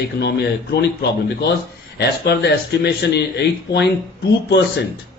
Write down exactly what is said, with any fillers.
economic chronic problem, because as per the estimation, eight point two percent